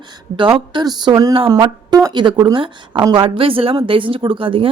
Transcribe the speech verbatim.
Doctor சொன்னால் மட்டும் இதை கொடுங்க. அவங்க அட்வைஸ் இல்லாமல் தயவு செஞ்சு கொடுக்காதீங்க.